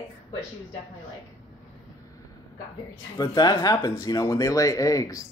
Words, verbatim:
but she was definitely like, got very tiny. But that happens, you know, when they lay eggs.